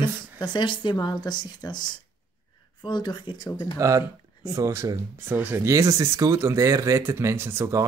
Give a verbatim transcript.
Das, das erste Mal, dass ich das voll durchgezogen habe. Ah, so schön, so schön. Jesus ist gut und er rettet Menschen sogar